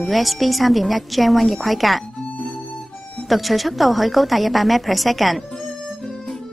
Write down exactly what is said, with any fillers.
U S B 三點一 Gen 一嘅規格，讀取速度可以高達一百 Mbps。